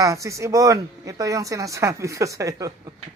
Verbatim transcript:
Ah, Sis Ibon, ito yung sinasabi ko sa'yo.